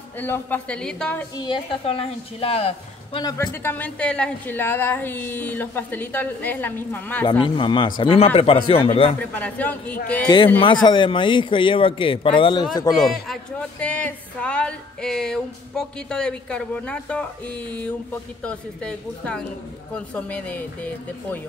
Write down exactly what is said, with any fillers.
los pastelitos y estas son las enchiladas. Bueno, prácticamente las enchiladas y los pastelitos es la misma masa. La misma masa, misma Ajá, preparación, la ¿verdad? Misma preparación. ¿Y qué, ¿Qué es masa de maíz que lleva qué? Para achote, darle ese color. Achote, sal, eh, un poquito de bicarbonato y un poquito, si ustedes gustan, consomé de, de, de pollo.